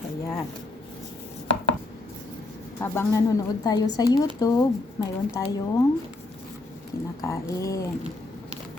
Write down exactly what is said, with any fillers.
Ayan. Habang nanonood tayo sa YouTube, mayroon tayong kinakain.